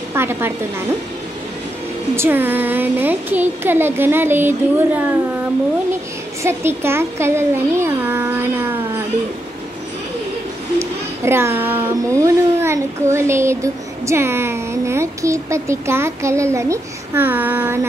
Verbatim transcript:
పాట పాడుతున్నాను. జానకి కలగనలేదు రాముని సతిక కలలని ఆనాడు, రామును అనుకోలేదు జానకి పతిక కలలని ఆనాడు.